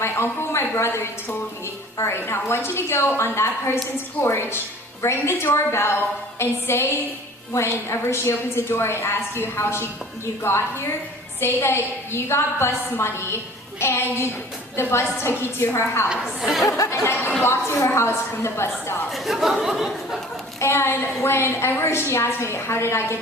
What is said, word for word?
My uncle, my brother told me, all right, now I want you to go on that person's porch, ring the doorbell, and say whenever she opens the door and asks you how she you got here, say that you got bus money and you, the bus took you to her house, and that you walked to her house from the bus stop. And whenever she asked me, how did I get